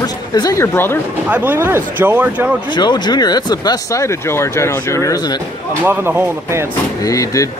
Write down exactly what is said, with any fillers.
Is that your brother? I believe it is. Joe Argento Junior Joe Junior That's the best side of Joe Argento Junior, sure isn't it? I'm loving the hole in the pants. He did